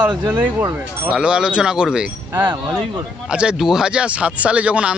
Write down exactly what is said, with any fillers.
আলোচনাই করবে, ভালো আলোচনা করবে। হ্যাঁ ভালোই করবে। আচ্ছা দু হাজার সাত সালে যখন